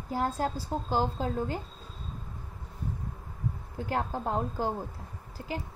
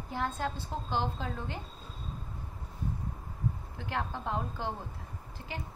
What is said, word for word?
यहाँ से आप इसको कर्व कर लोगे क्योंकि आपका बाउल कर्व होता है, ठीक है।